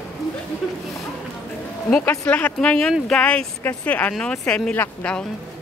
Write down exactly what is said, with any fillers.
Bukas lahat ngayon guys kasi ano, semi-lockdown.